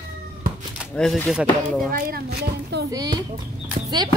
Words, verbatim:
Eso hay que sacarlo. ¿Va? Sí. Sí.